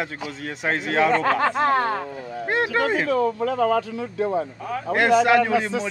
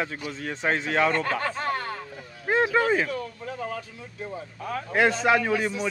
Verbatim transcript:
Chigozi size ya robot. Bitu bino. Mulaba watu nudde wano. Essanyu limu